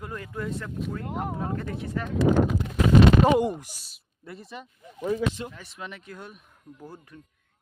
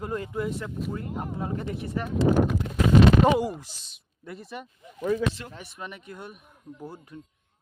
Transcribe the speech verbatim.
চলো এইটো হৈছে পুখুৰী আপোনালোকে দেখিছে ওস দেখিছে হৈ গৈছো গাইস মানে কি হল বহুত